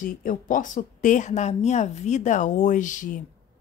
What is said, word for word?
eu posso ter na minha vida hoje.